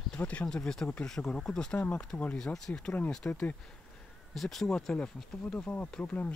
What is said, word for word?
dwa tysiące dwudziestego pierwszego roku dostałem aktualizację, która niestety zepsuła telefon. Spowodowała problem,